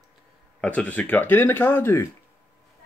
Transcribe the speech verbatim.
I had to just car. Get in the car, dude.